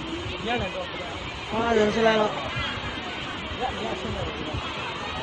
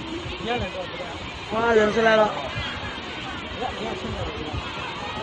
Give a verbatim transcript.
啊，人是来了。